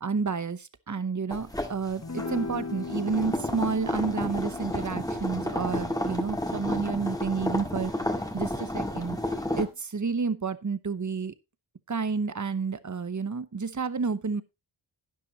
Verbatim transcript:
unbiased, and you know uh, it's important even in small unglamorous interactions, or you know someone you're meeting even for just a second. It's really important to be kind and uh, you know just have an open